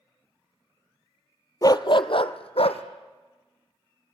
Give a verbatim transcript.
(no speech)